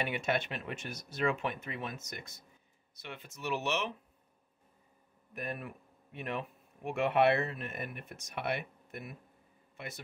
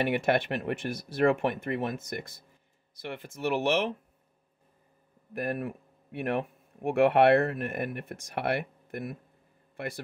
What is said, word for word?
attachment, which is zero point three one six. So if it's a little low, then, you know, we'll go higher, and, and if it's high, then vice